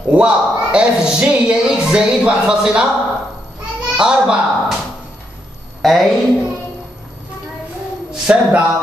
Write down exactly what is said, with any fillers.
و اف جي هي اكس زائد واحد فاصلة أربعة أي سبعة.